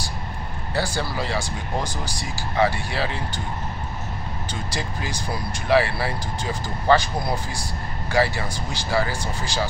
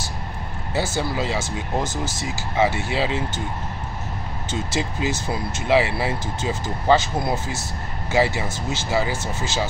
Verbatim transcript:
S M lawyers will also seek at the hearing to, to take place from July ninth to twelfth to quash Home Office guidance which directs officials